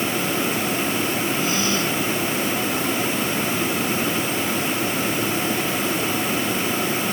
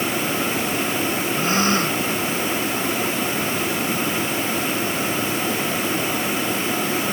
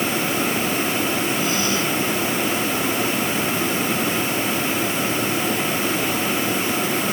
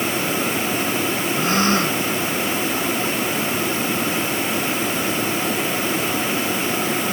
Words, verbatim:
(no speech)